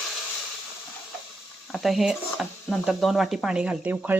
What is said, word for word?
आता हे नंतर दोन वाटी पाणी घालते. उकळ